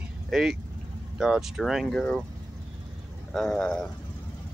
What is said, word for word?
eight Dodge Durango. Uh,